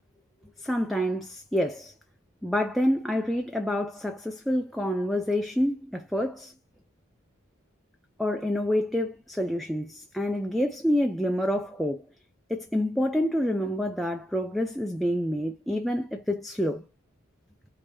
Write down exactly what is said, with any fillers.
Sometimes, yes. But then I read about successful conversation efforts or innovative solutions, and it gives me a glimmer of hope. It's important to remember that progress is being made, even if it's slow.